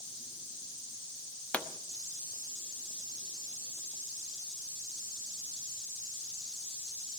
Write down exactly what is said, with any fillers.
(no speech)